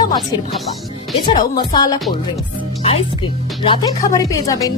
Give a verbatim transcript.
মাছের ভাপা, এছাড়াও মশালা কোল্ড ড্রিঙ্কস, আইসক্রিম। রাতের খাবারে পেয়ে যাবেন